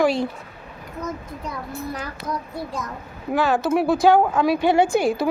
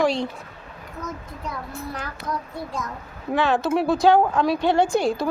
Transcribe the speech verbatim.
ওই না তুমি গুছাও, আমি ফেলেছি। তুমি